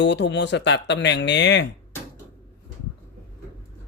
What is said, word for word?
ดูโทโมสตัดตำแหน่งนี้